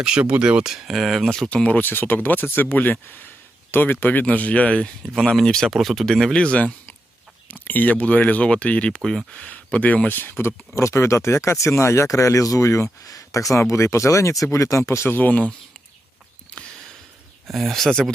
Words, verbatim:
Якщо буде от, е, в наступному році соток двадцять цибулі, то відповідно ж я, вона мені вся просто туди не влізе. І я буду реалізовувати її рібкою. Подивимось, буду розповідати, яка ціна, як реалізую. Так само буде і по зеленій цибулі там по сезону. Все це буде